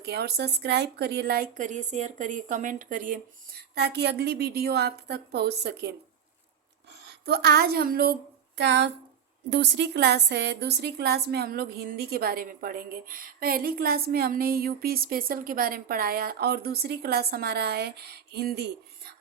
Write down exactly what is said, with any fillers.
सकें। और सब्सक्राइब करिए, लाइक करिए, शेयर करिए, कमेंट करिए ताकि अगली वीडियो आप तक पहुंच सके। तो आज हम लोग का दूसरी क्लास है। दूसरी क्लास में हम लोग हिंदी के बारे में पढ़ेंगे। पहली क्लास में हमने यूपी स्पेशल के बारे में पढ़ाया और दूसरी क्लास हमारा है हिंदी।